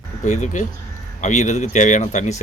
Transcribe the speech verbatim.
இப்போ இதுக்கு அவியறதுக்கு தேவையான தண்ணி